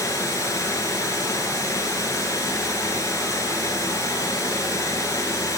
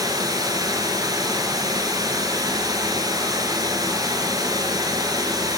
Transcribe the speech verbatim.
(no speech)